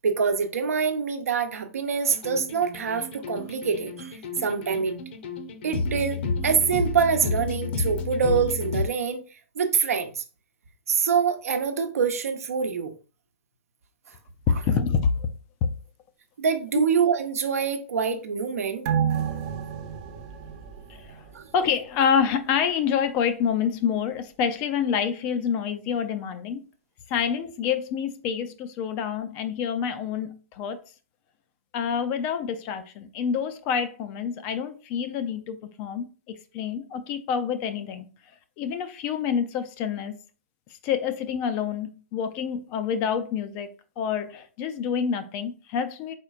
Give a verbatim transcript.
because it reminds me that happiness does not have to complicate it. Sometimes it it is as simple as running through puddles in the rain with friends. So another question for you, that do you enjoy quiet moment? Okay, uh, I enjoy quiet moments more, especially when life feels noisy or demanding. Silence gives me space to slow down and hear my own thoughts uh, without distraction. In those quiet moments, I don't feel the need to perform, explain, or keep up with anything. Even a few minutes of stillness, sti- uh, sitting alone, walking uh, without music, or just doing nothing helps me